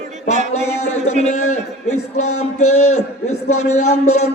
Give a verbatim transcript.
বাংলার জমিনে ইসলামকে ইসলামী আন্দোলন